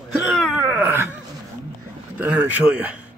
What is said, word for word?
That hurt, show you.